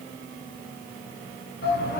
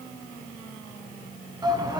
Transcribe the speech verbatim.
(no speech)